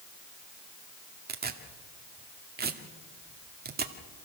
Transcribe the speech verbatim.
(no speech)